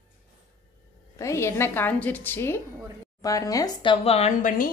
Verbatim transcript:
இப்போ எண்ணெய் காஞ்சிருச்சு. ஒரு பாருங்க, ஸ்டவ் ஆன் பண்ணி